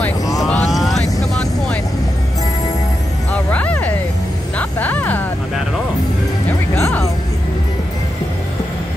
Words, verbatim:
Come on, coin. Come on, coin. All right. Not bad. Not bad at all. There we go.